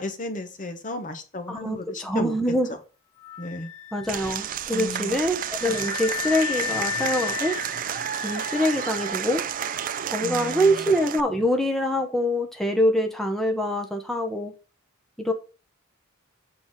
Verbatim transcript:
SNS에서 맛있다고 아 하는 거를 그쵸. 시켜 먹겠죠. 네. 맞아요. 그래서 음. 집에 모든 음식 쓰레기가 쌓여가고 음 쓰레기장이 되고 뭔가 현실에서 요리를 하고 재료를 장을 봐서 사고 이렇